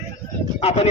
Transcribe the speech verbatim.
आपण